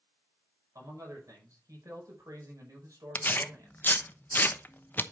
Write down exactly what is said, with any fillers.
Among other things, he fell to praising a new historical romance.